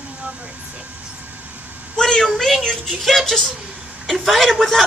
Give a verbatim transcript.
Coming over at six. What do you mean? You, you can't just invite him without